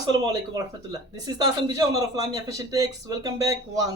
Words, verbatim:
Assalamu alaikum warahmatullah. This is Tahsin Bijay, owner of Lamia Fashion Techs. Welcome back. One